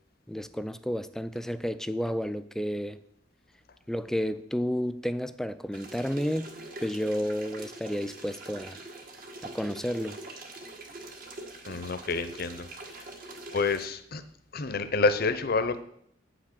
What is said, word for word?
Desconozco bastante acerca de Chihuahua. Lo que, lo que tú tengas para comentarme, pues yo estaría dispuesto a, a conocerlo. Mm, ok, entiendo. Pues en, en la ciudad de Chihuahua lo